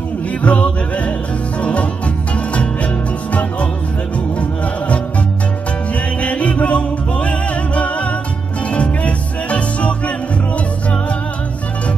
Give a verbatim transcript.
Un libro de versos en tus manos de luna, y en el libro un poema